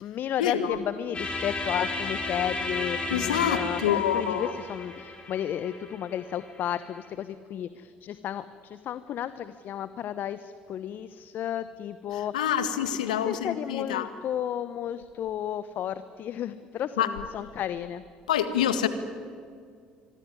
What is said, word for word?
meno adatti ai bambini rispetto a alcune serie, esatto. Alcuni di questi sono, come hai detto tu, magari South Park, queste cose qui. Ce ne sta, ce ne sta anche un'altra che si chiama Paradise Police, tipo Ah, sì, sì, tutte l'avevo serie sentita. molto molto forti, però Ma sono carine. poi io ho sempre